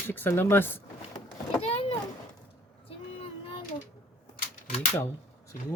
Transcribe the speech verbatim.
Sa labas. Ito ano? Sino nanalo? Ikaw. Siguro.